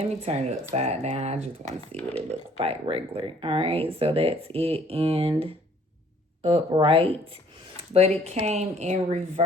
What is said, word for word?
Let me turn it upside down. I just want to see what it looks like regular. All right, so that's it and upright. But it came in reverse.